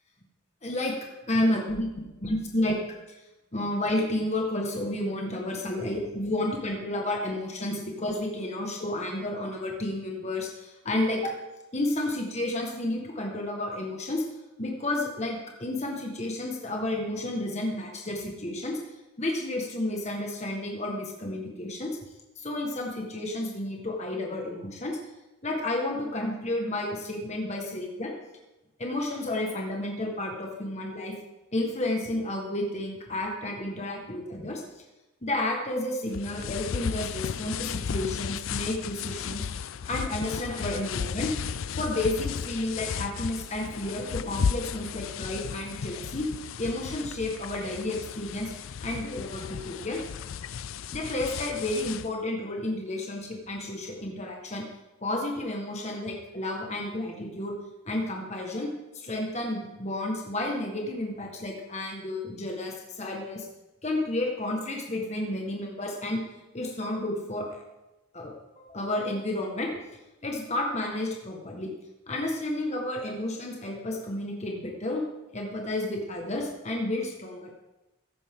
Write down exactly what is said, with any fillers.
Like I'm agree. It's like uh, while teamwork also we want our some like we want to control our emotions because we cannot show anger on our team members, and like in some situations we need to control our emotions because like in some situations our emotion doesn't match their situations, which leads to misunderstanding or miscommunications. So in some situations we need to hide our emotions. Like I want to conclude my statement by saying that emotions are a fundamental part of human life, influencing how we think, act, and interact with others. They act as a signal, helping us respond to situations, make decisions, and understand our environment. For basic feelings like happiness and fear to complex ones like pride and jealousy, emotions shape our daily experience and our behavior. They play a very important role in relationship and social interaction. Positive emotion like love and gratitude and compassion strengthen bonds, while negative impacts like anger, jealous, sadness can create conflicts between many members, and it's not good for uh, our environment. It's not managed properly. Understanding our emotions help us communicate better, empathize with others, and build stronger